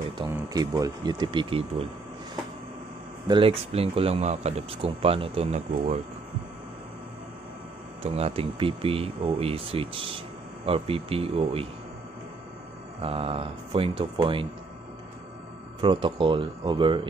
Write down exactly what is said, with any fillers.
Itong cable, U T P cable. Dala explain ko lang mga kadaps kung paano ito nagwo-work. Itong ating P P O E switch or P P O E, uh, point to point protocol over